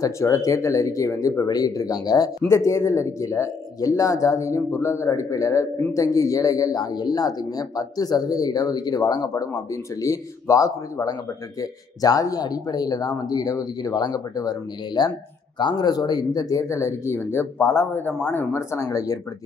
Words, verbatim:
கட்சியோட தேர்தல் அறிக்கையை வந்து இப்போ வெளியிட்டிருக்காங்க. இந்த தேர்தல் அறிக்கையில் எல்லா ஜாதியிலும் பொருளாதார அடிப்படையில் பின்தங்கிய ஏழைகள் எல்லாத்துக்குமே பத்து சதவீத இடஒதுக்கீடு வழங்கப்படும் அப்படின்னு சொல்லி வாக்குறுதி வழங்கப்பட்டிருக்கு. ஜாதிய அடிப்படையில் தான் வந்து இடஒதுக்கீடு வழங்கப்பட்டு வரும் நிலையில் காங்கிரஸோட இந்த தேர்தல் அறிக்கை வந்து பல விதமான விமர்சனங்களை ஏற்படுத்தி